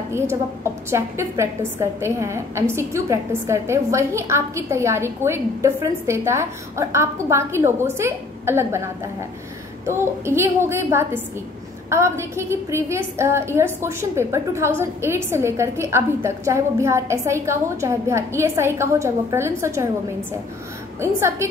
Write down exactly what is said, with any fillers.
है जब आप ऑब्जेक्टिव प्रैक्टिस करते हैं, एमसीक्यू प्रैक्टिस करते हैं, वही आपकी तैयारी को एक डिफरेंस देता है और आपको बाकी लोगों से अलग बनाता है। तो ये हो गई बात इसकी। अब आप देखिए कि प्रीवियस ईयर्स क्वेश्चन पेपर दो हज़ार आठ से लेकर के अभी तक, चाहे वो बिहार एसआई का हो, चाहे बिहार ईएसआई का हो, चाहे वो प्रीलिम्स हो, चाहे वो मेंस है, इन सब के